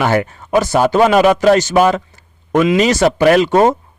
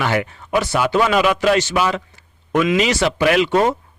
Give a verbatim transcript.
है। और सातवां नवरात्रा इस बार उन्नीस अप्रैल को